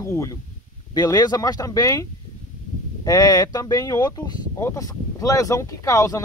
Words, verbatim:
orgulho, beleza? Mas também, é, também outros, outras lesões que causam, né?